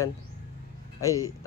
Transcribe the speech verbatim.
Ay